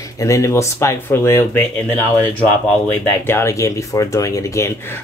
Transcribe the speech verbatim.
and then it will spike for a little bit, and then I'll let it drop all the way back down again before throwing it again.